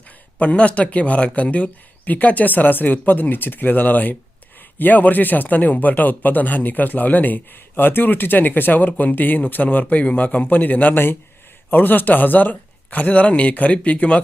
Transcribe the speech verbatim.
पन्नास टक्के भारांकन देऊन पिकाचे सरासरी उत्पादन निश्चित केले जाणार आहे। या वर्षी शासनाने उंबरठा उत्पादन हा निकष लावल्याने अतिवृष्टीच्या निकषावर कोणतीही नुकसान भरपाई विमा कंपनी देणार नाही। अडुसष्ट हजार खातेदारांनी खरीप पीक विमा